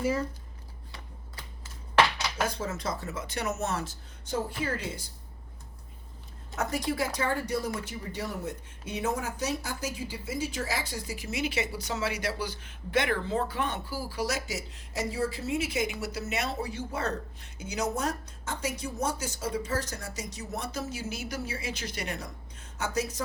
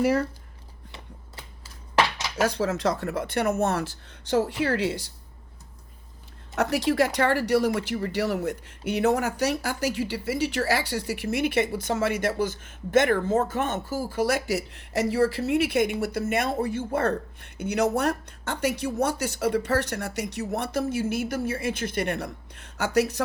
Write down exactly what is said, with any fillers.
there. That's what I'm talking about. Ten of Wands. So here it is. I think you got tired of dealing with what you were dealing with. And you know what I think? I think you defended your actions to communicate with somebody that was better, more calm, cool, collected. And you're communicating with them now, or you were. And you know what? I think you want this other person. I think you want them. You need them. You're interested in them. I think some